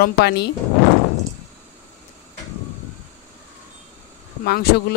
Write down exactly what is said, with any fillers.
গরম পানি মাংসগুলো